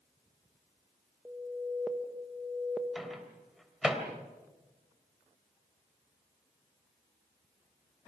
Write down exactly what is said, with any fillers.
(no speech)